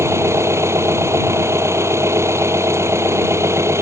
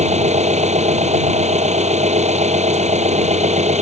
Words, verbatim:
(no speech)